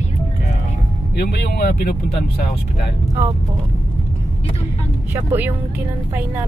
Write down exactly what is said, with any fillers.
Kaya, yun ba yung uh, pinupuntahan mo sa hospital? Opo. Siya po yung kinonfine namin.